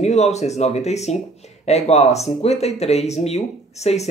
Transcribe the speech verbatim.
mil novecentos e noventa e cinco é igual a cinquenta e três mil seiscentos